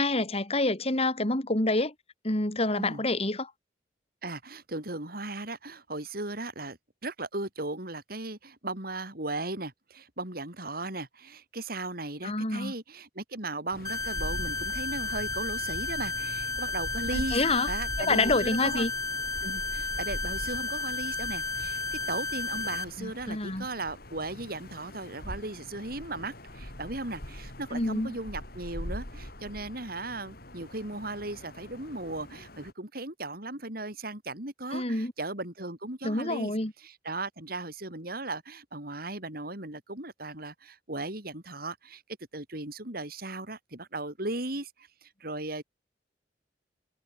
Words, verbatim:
Hay là trái cây ở trên, ơ, cái mâm cúng đấy ấy, ừm, thường là bạn có Ừm. để ý không? À, thường thường hoa đó, hồi xưa đó là rất là ưa chuộng là cái bông, a, huệ nè, bông vạn thọ nè, cái sau này đó, cái À. thấy mấy cái màu bông đó coi bộ mình cũng thấy nó hơi cổ lỗ sĩ đó mà, cái bắt đầu có Ơ, thế ly, hả? á, Thế tại bạn vì đã hồi đổi xưa thành đâu có hoa hoa gì? ừm, tại vì hồi xưa hông có hoa ly đâu nè, cái tổ tiên ông bà hồi xưa đó là chỉ À. có là huệ với vạn thọ thôi, rồi hoa ly hồi xưa hiếm mà mắc, bạn biết hông nè? Nó lại không có Ừm. du nhập nhiều nữa, cho nên á hả, nhiều khi mua hoa ly là phải đúng mùa, rồi khi cũng kén chọn lắm, phải nơi sang chảnh mới có, Ừm. chợ bình thường cũng hông có Đúng hoa ly. rồi. Đó, thành ra hồi xưa mình nhớ là bà ngoại, bà nội mình là cúng là toàn là huệ với vạn thọ, cái từ từ truyền xuống đời sau đó thì bắt đầu ly, rồi, ờ